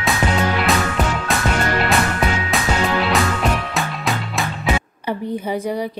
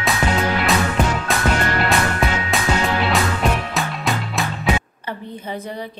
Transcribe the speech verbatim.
अभी हर जगह